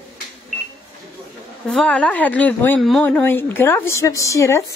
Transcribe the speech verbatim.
فوالا هاد لو بوين مونو غراف شباب الشيرات